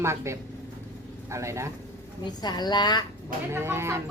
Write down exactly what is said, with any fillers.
มักแบบอะไรนะมีสาระบ่แม่น